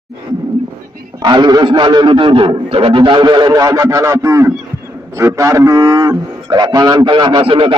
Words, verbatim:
Ali Usman yang dituju, coba ditanggung oleh Muhammad Hanafi. Supardi ke lapangan tengah masih